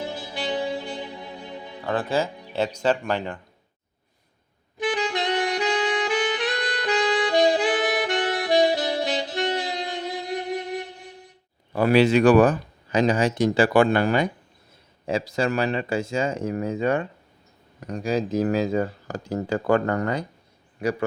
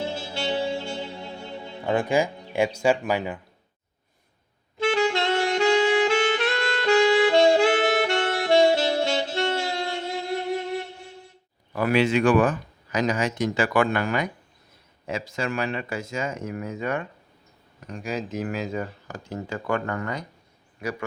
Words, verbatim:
और के F sharp minor और म्यूजिक हो हाई ना हाई तीनटा कॉर्ड नांगनाय F sharp minor कैसा E major okay D major और तीनटा कॉर्ड नांगनाय